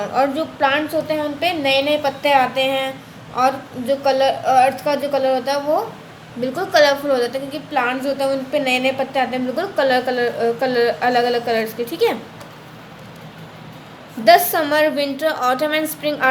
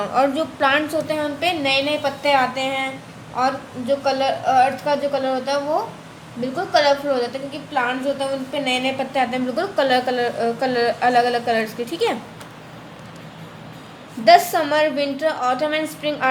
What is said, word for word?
और जो प्लांट्स होते हैं उन पे नए नए पत्ते आते हैं और जो कलर अर्थ का जो कलर होता है वो बिल्कुल कलरफुल हो जाता है, क्योंकि प्लांट्स होते हैं उन पे नए नए पत्ते आते हैं बिल्कुल कलर कलर कलर अलग अलग कलर्स के। ठीक है। The summer winter autumn and spring